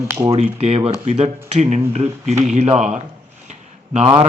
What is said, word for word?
கோடி தேவர் பிதற்றி நின்று பிரிகிலார் நாரண